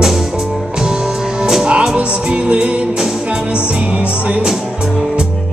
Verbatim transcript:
I was feeling kinda seasick.